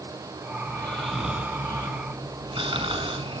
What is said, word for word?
(no speech)